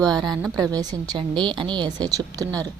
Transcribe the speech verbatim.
ద్వారాన ప్రవేశించండి అని యేసయ్య చెప్తున్నారు.